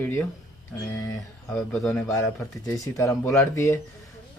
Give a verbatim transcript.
video અને હવે બધાને વારા ફરતી જય સીતારામ બોલાડી દઈએ